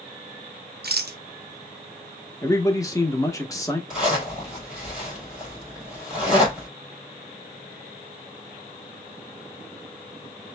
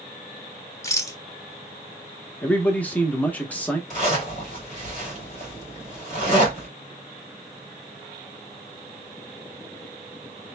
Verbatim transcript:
Everybody seemed much excited.